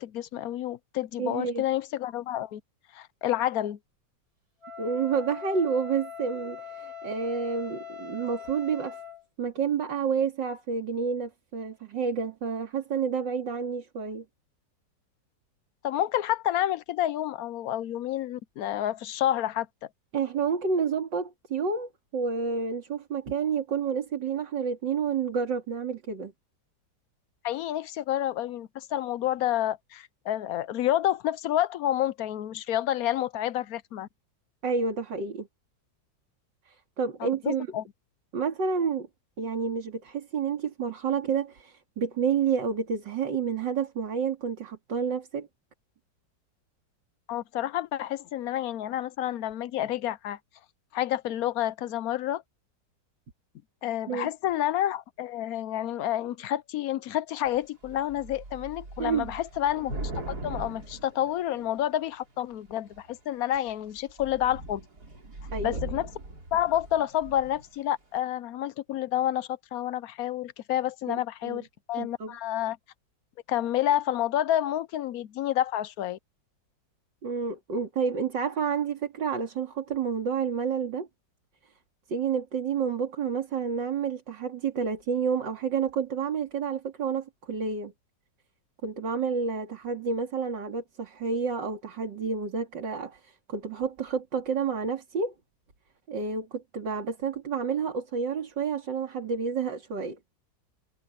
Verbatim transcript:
الجسم قوي وبتدي ايه باور هي؟ كده، نفسي اجربها قوي. العجل. هو ده حلو بس م- آم، المفروض بيبقى في مكان بقى واسع، في جنينة، في في حاجة، فحاسة ان ده بعيد عني شوية. طب ممكن حتى نعمل كده يوم او او يومين آه، في الشهر حتى. احنا ممكن نظبط يوم ونشوف مكان يكون مناسب لينا احنا الاتنين ونجرب نعمل كده. حقيقي نفسي اجرب قوي، حاسه الموضوع ده آه، رياضه وفي نفس الوقت هو ممتع، يعني مش رياضه اللي هي المتعبه الرخمه. ايوه ده حقيقي. طب انتي هتبسط م- قوي. مثلا يعني مش بتحسي ان انتي في مرحلة كده بتملي او بتزهقي من هدف معين كنتي حاطاه لنفسك؟ هو بصراحه بحس ان انا، يعني انا مثلا لما اجي اراجع حاجه في اللغه كذا مره، أه مم. بحس ان انا أه يعني أه انت خدتي انت خدتي حياتي كلها وانا زهقت منك. ولما بحس بقى ان مفيش تقدم او مفيش تطور، الموضوع ده بيحطمني بجد، بحس ان انا يعني مشيت كل ده على الفاضي. ايوه. بس في نفس الوقت بقى بفضل اصبر نفسي، لا أه انا عملت كل ده وانا شاطره وانا بحاول، كفايه بس ان انا بحاول، كفايه ان بالظبط. انا مكمله. فالموضوع ده ممكن بيديني دفعه شويه. مم. طيب انت عارفة عندي فكرة علشان خاطر موضوع الملل ده. تيجي نبتدي من بكرة مثلا نعمل تحدي ثلاثين يوم او حاجة. انا كنت بعمل كده على فكرة وانا في الكلية. كنت بعمل تحدي مثلا عادات صحية او تحدي مذاكرة. كنت بحط خطة كده مع نفسي. إيه، وكنت بع... بس انا كنت بعملها قصيرة شوية عشان انا حد بيزهق شوية.